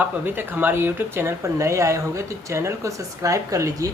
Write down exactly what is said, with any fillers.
आप अभी तक हमारे यूट्यूब चैनल पर नए आए होंगे तो चैनल को सब्सक्राइब कर लीजिए